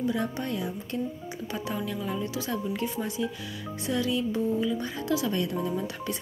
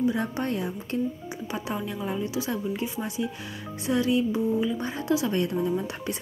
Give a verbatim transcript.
berapa ya, mungkin empat tahun yang lalu itu sabun Gift masih seribu lima ratus apa ya teman-teman, tapi